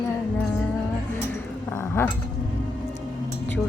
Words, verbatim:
ఆహా చూ